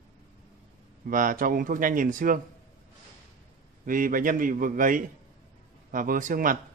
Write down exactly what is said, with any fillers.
và cho uống thuốc nhanh nhìn xương vì bệnh nhân bị vỡ gáy và vỡ xương mặt.